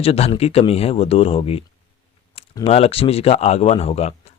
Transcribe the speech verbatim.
जो धन की कमी है वो दूर होगी। माँ लक्ष्मी जी का आगमन होगा।